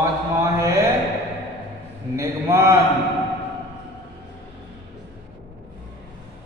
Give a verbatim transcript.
पांचवा है निगमन।